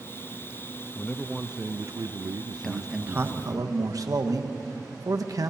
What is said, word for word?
Whenever one thing which we believe is Jonathan talked, however, more slowly, for the captain